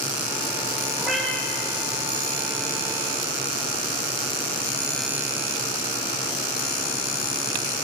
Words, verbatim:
(no speech)